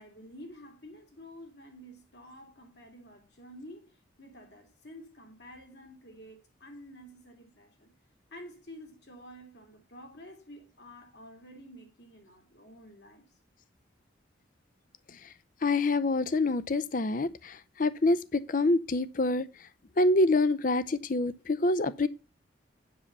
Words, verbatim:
I believe happiness grows when we stop comparing our journey with others, since comparison creates unnecessary pressure and steals joy from the progress we are already making in our own lives. I have also noticed that happiness becomes deeper when we learn gratitude because appre-